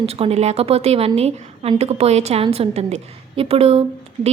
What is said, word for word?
ఉంచుకోండి, లేకపోతే ఇవన్నీ అంటుకుపోయే ఛాన్స్ ఉంటుంది. ఇప్పుడు